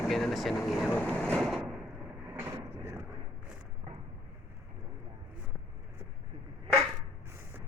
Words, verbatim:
Ganyan na siya ng yero.